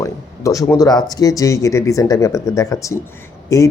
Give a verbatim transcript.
দর্শক বন্ধুরা, আজকে যেই গেটের ডিজাইনটা আমি আপনাদের দেখাচ্ছি, এই